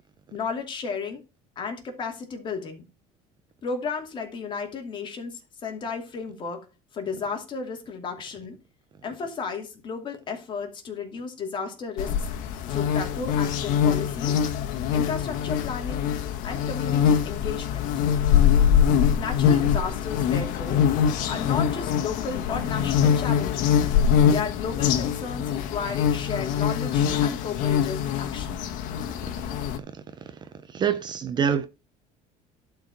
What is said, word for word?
knowledge sharing, and capacity building. Programs like the United Nations Sendai Framework for Disaster Risk Reduction emphasize global efforts to reduce disaster risks through proactive policy, infrastructure planning, and community engagement. Natural disasters, therefore, are not just local or national challenges, they are global concerns requiring shared knowledge and cooperative action. Let's delve